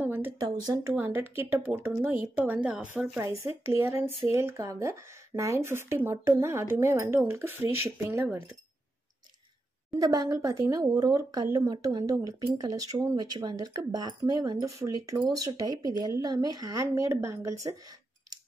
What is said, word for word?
வந்து thousand two hundred கிட்ட போட்டிருந்தோம். இப்போ வந்து offer price clearance சேல்க்காக nine fifty மட்டும்தான். அதுவுமே வந்து உங்களுக்கு ஃப்ரீ ஷிப்பிங்கில் வருது. இந்த பேங்கிள் பார்த்தீங்கன்னா ஒரு ஒரு கல் மட்டும் வந்து உங்களுக்கு பிங்க் கலர் ஸ்டோன் வச்சு வந்திருக்கு. பேக்குமே வந்து ஃபுல்லி க்ளோஸ்டு டைப். இது எல்லாமே ஹேண்ட்மேடு பேங்கிள்ஸு.